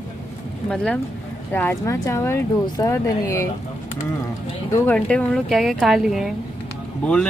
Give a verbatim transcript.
मतलब राजमा चावल डोसा धनिए दो घंटे में हम लोग क्या क्या खा लिए हैं बोल